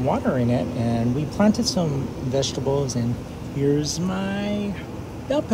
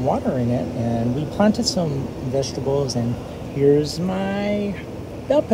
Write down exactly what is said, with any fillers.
watering it, and we planted some vegetables, and here's my bell pepper.